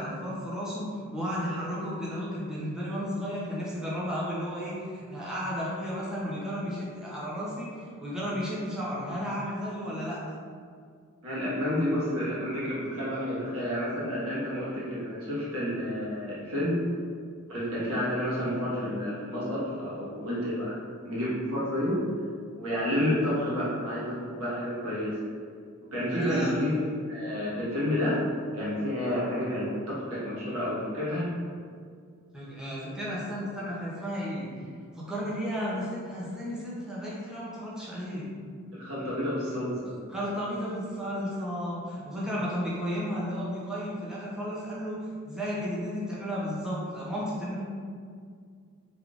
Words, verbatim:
أكواب في راسه وقعد يحرّكهم كده أهو، كانت بالنسبة لي وأنا صغير كان نِفْسي أجرّبها أوي، اللي هو إيه، قعد أخويا مثلًا ويجرّب يشد على راسي ويجرّب يشد شعري، هل أعمل زيه والّا لأ؟ هي الافلام دي بص الافلام دي كانت بتخلي الواحد يتخيل، يعني مثلا انت ما قلت كده شفت ال- الفيلم. كنت كان في عندنا مثلا فار في ال- في المصقف، فقلت بقى نجيب فار زيه ويعلمني الطبخ بقى، وعايز يطبخ بقى حاجه كويسه. وكان في زي ما ياه! في آه، في الفيلم ده كان فيها حاجه، كانت طبخه كانت مشهوره قوي، فاكرها؟ فاك آآ فاكرها، استنى، استنى، كان اسمها إيه؟ فكّرني بيها، نسيتها، إزاي نسيتها؟ بقى لي كتير أوي ما اتفرّجتش عليه. الخلطبيطه بالصلصه. خلطة بيضة بالصلصة. وفاكر لمّا كان بيقيّمها، اللي هو بيقيّم في الآخر خالص قال له زي الجديدة دي بتعملها بالضبط، مامتي بتعملها.